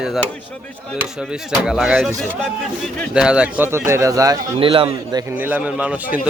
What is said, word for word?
দুইশো বিশ টাকা লাগাই দিছে, দেখা যাক কততে এটা যায়। নিলাম দেখেন, নিলামের মানুষ কিন্তু